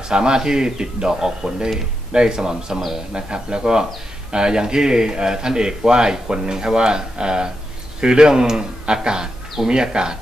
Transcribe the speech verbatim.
สามารถที่ติดดอกออกผลได้ได้สม่ำเสมอนะครับแล้วก็อย่างที่ท่านเอกว่าอีกคนหนึ่งครับว่าคือเรื่องอากาศภูมิอากาศ